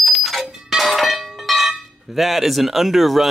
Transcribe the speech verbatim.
That is an underrun.